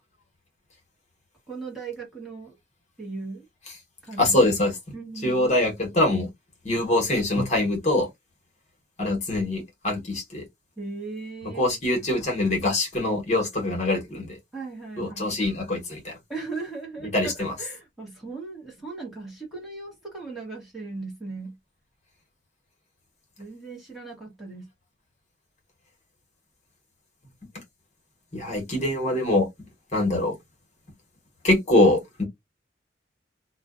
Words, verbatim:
この大学のっていう感じ。あ、そうですそうです、うん、中央大学やったらもう有望選手のタイムとあれを常に暗記して、へー、公式 YouTube チャンネルで合宿の様子とかが流れてくるんで、はいはいはい、うわ調子いいなこいつみたいな見たりしてますあ、そん、そんな合宿の様子とかも流してるんですね。全然知らなかったです。いや、駅伝はでもなんだろう、結構